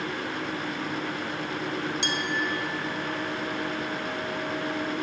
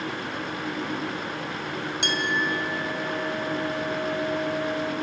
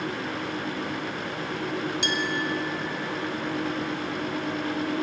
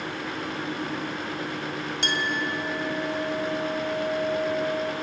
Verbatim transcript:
(no speech)